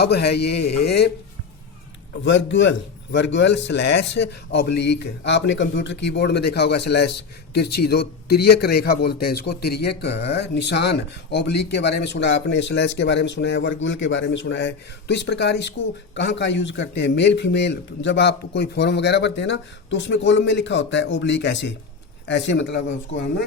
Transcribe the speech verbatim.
अब है ये वर्गुअल वर्गुअल स्लैश ऑब्लिक। आपने कंप्यूटर कीबोर्ड में देखा होगा स्लैश तिरछी, जो तिर्यक रेखा बोलते हैं इसको, तिर्यक निशान। ऑब्लिक के बारे में सुना है आपने, स्लैश के बारे में सुना है, वर्गुअल के बारे में सुना है। तो इस प्रकार इसको कहाँ कहाँ यूज करते हैं, मेल फीमेल, जब आप कोई फॉर्म वगैरह भरते हैं ना तो उसमें कॉलम में लिखा होता है ऑब्लिक, ऐसे ऐसे मतलब उसको हम